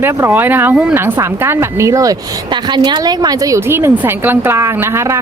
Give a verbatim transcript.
เรียบร้อยนะคะหุ้มหนังสามก้านแบบนี้เลยแต่คันนี้เลขไมล์จะอยู่ที่หนึ่งแสนกลางๆนะคะ